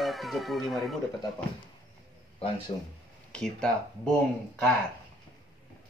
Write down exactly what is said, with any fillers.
tiga puluh lima ribu dapat apa? Langsung kita bongkar.